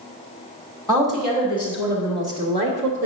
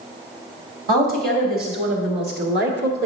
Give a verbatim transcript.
Altogether, this is one of the most delightful places